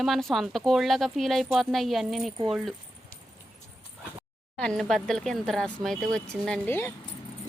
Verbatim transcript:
మన సొంత కోళ్ళగా ఫీల్ అయిపోతున్నాయి ఇవన్నీ నీ కోళ్ళు. అన్ని బద్దలకి ఇంత రసం అయితే వచ్చిందండి.